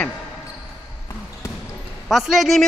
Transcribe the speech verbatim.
Последний минут.